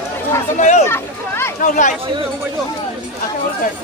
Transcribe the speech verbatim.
Thằng Mai ơi, sao lại?